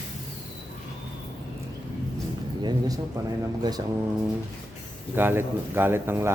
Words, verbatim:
Yan guys, oh, panay naman guys ang galit, galit ng